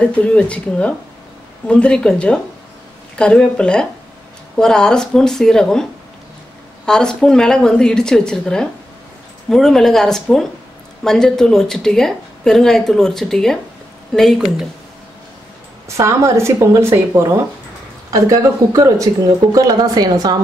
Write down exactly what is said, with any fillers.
துருவி வச்சுக்கோங்க. முந்திரி கொஞ்சம், கருவேப்பிலை, ஒரு அரை ஸ்பூன் சீரகம், அரை ஸ்பூன் மிளகு வந்து இடித்து வச்சுருக்கிறேன், முழு மிளகு அரை ஸ்பூன், மஞ்சள்தூள் ஒரு சிட்டிகை, பெருங்காயத்தூள் ஒரு சிட்டிகை, நெய் கொஞ்சம். சாம அரிசி பொங்கல் செய்ய போகிறோம். அதுக்காக குக்கர் வச்சுக்கோங்க. குக்கரில் தான் செய்யணும் சாம